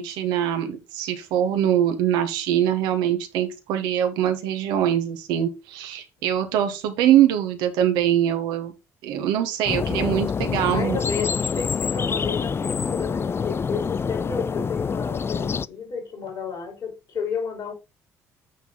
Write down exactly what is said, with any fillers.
Na se for no na China, realmente tem que escolher algumas regiões, assim. Eu tô super em dúvida também, eu eu eu não sei, eu queria muito pegar um Ainda bem, a gente tem que sempre avaliar na abertura, né, porque desde sempre eu eu tenho uma conhecida que mora lá, que eu que eu ia mandar um